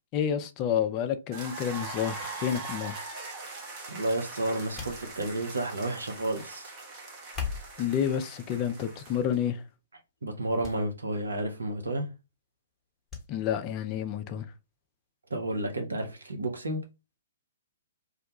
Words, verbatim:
ايه يا اسطى، بقالك كام يوم كده مش ظاهر، فينك امال؟ والله يا اسطى انا مسحول في التمرين سحلة وحشة خالص. ليه بس كده؟ انت بتتمرن ايه؟ بتمرن ماي تاي، عارف الماي تاي؟ لا، يعني ايه موي تاي؟ طب اقول لك، انت عارف الكيك بوكسنج؟